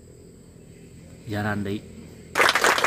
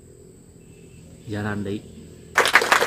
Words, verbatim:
じゃらんでいい。